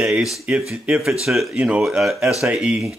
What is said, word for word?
days, if if it's a you know a S A E